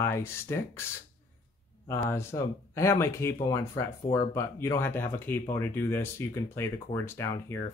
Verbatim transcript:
high sticks. Uh, so I have my capo on fret four, but you don't have to have a capo to do this. You can play the chords down here